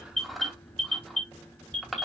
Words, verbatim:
(no speech)